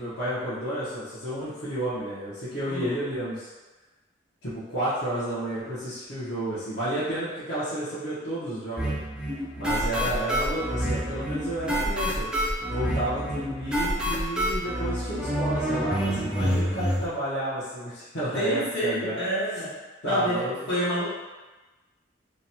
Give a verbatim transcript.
Meu pai me acordou, né? Vocês são muito frio, homem, né? Eu sei que eu e ele ligamos tipo quatro horas da manhã pra assistir o jogo, assim. Valia a pena porque aquela seleção ganhou todos os jogos. Mas era, era louco, assim, pelo menos eu era criança. Voltava a dormir e depois assistia os jogos, sei lá, assim. Mas o cara que trabalhava, assim, tem que ser, né? Tá, foi uma...